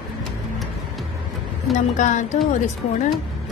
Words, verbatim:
നമുക്കകത്ത് ഒരു സ്പൂണ്